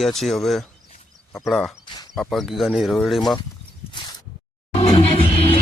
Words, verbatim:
છીએ હવે આપણા આપા ગીગાની રોયડીમાં